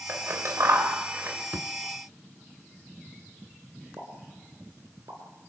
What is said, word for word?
(no speech)